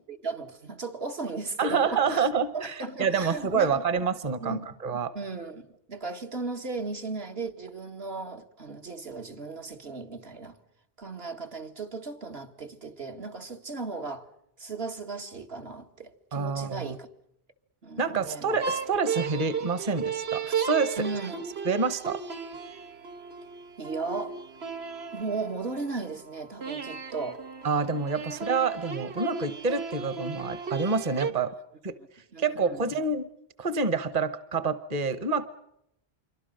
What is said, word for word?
いたのかな。ちょっと遅いんですけど。いや、でもすごいわかります、その感覚は。うん。だから人のせいにしないで自分の、あの人生は自分の責任みたいな考え方にちょっとちょっとなってきてて、なんかそっちの方がすがすがしいかなって、気持ちがいいかなって、うん、なんかストレ、ストレス減りませんでした？ストレス増えました？いや、もう戻れないですね、多分きっと。ああ、でもやっぱそれは、でもうまくいってるっていう部分もあありますよね。やっぱ結構個人、個人で働く方ってうま